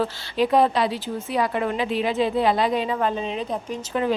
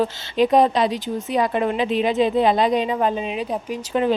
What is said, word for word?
ఇక అది చూసి అక్కడ ఉన్న ధీరజ్ అయితే ఎలాగైనా వాళ్ళని తప్పించుకొని